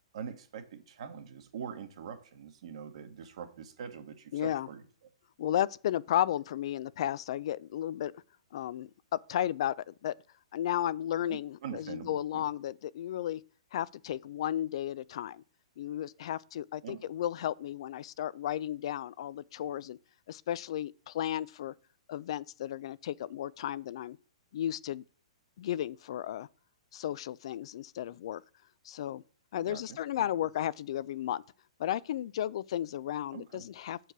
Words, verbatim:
unexpected challenges or interruptions, you know, that disrupt the schedule that you've set Yeah. for yourself. Well, that's been a problem for me in the past. I get a little bit um, uptight about it. That now I'm learning as you go Understandable. Yeah. along that, that you really have to take one day at a time. You just have to. I Yeah. think it will help me when I start writing down all the chores and especially plan for events that are going to take up more time than I'm used to giving for uh, social things instead of work. So uh, there's a Gotcha. certain amount of work I have to do every month, but I can juggle things around. It Okay. doesn't have to.